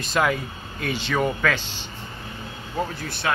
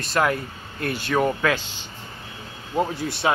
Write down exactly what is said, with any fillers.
say is your best? What would you say